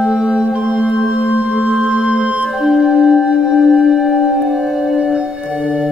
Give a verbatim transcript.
(no speech)